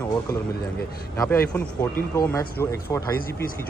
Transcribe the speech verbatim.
और कलर मिल जाएंगे। यहाँ पे आईफोन फोर्टीन प्रो मैक्स जो एक सौ अट्ठाईस जी बी इसकी